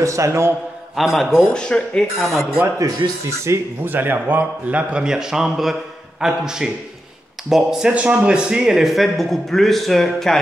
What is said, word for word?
Le salon à ma gauche et à ma droite, juste ici, vous allez avoir la première chambre à coucher. Bon, cette chambre-ci, elle est faite beaucoup plus euh, carrée.